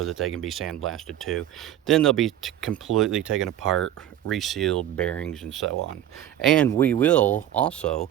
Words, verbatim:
so that they can be sandblasted too. Then they'll be t completely taken apart, resealed, bearings and so on. And we will also